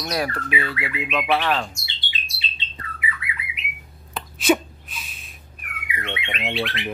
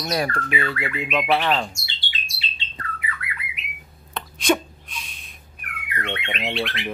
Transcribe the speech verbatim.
Ini untuk dijadiin bapaan. Syup. Tuh, karena lihat sendiri.